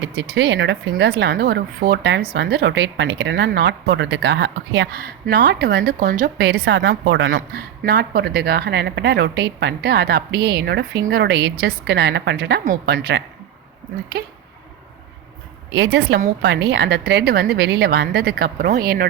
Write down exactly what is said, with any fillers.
எடுத்துட்டு என்னோடய ஃபிங்கர்ஸில் வந்து ஒரு ஃபோர் டைம்ஸ் வந்து ரொட்டேட் பண்ணிக்கிறேன் நான் நாட் போடுறதுக்காக. ஓகே, நாட் வந்து கொஞ்சம் பெருசாக தான் போடணும். நாட் போடுறதுக்காக நான் என்ன பண்ணேன், ரொட்டேட் பண்ணிட்டு அதை அப்படியே என்னோடய ஃபிங்கரோட எட்ஜஸ்க்கு நான் என்ன பண்ணுறேன்னா மூவ் பண்ணுறேன். ஓகே, எட்ஜஸில் மூவ் பண்ணி அந்த த்ரெட் வந்து வெளியில் வந்ததுக்கப்புறம் என்னோடய